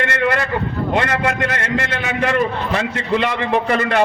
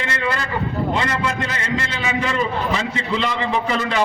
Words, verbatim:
వరకు ఓనపర్తిలో ఎమ్మెల్యేలందరూ మంచి గులాబీ మొక్కలుండే